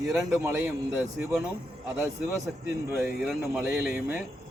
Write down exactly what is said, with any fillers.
இரண்டு மலையும் இந்த சிவனும் அதாவது சிவசக்தின்ற இரண்டு மலையிலையுமே